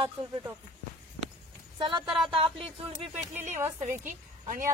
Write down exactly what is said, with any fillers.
चला तर आता आपली चूल बी पेटलेली मस्तपैकी आणि